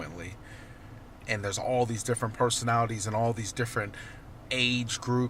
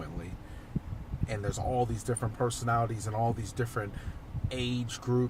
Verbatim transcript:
and there's all these different personalities and all these different age groups